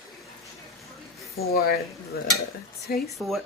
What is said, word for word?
for the taste. What